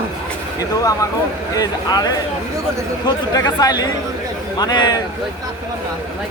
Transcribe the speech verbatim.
কিন্তু আমাকে এই আরে সত্তর টাকা চাইলি মানে